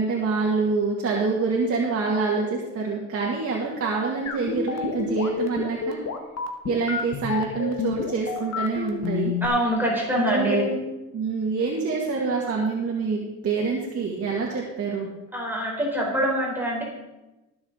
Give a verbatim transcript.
అంటే వాళ్ళు చదువు గురించని వాళ్ళు ఆలోచిస్తారు. కానీ ఎవరు కావాలని చెయ్యరు. ఇక జీవితం అన్నాక ఇలాంటి సంఘటనలు చోటు చేసుకుంటూనే ఉంటాయి. అవును. ఖచ్చితంగా అండి. హ్మ్. ఏం చేశారు ఆ సమయంలో మీ పేరెంట్స్‌కి ఎలా చెప్పారు? ఆ! అంటే చెప్పడం అంటే అండి